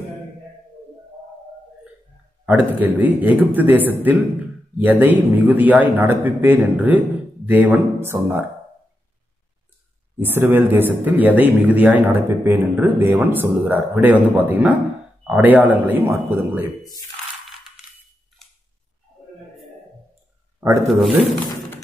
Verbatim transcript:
அடுத்த கேள்வி, எகிப்து தேசத்தில் எதை மிகுதியாய் நடப்பிப்பேன் என்று தேவன் சொன்னார்? இஸ்ரவேல் தேசத்தில் எதை மிகுதியாய் நடப்பிப்பேன் என்று தேவன் சொல்லுகிறார்? விடை வந்து பாத்தீங்கன்னா அடையாளங்களையும் அற்புதங்களையும். அடுத்தது வந்து